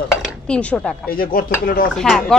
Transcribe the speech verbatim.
তিনশো টাকা। এই যে গর্ত কুলাটা আছে, হ্যাঁ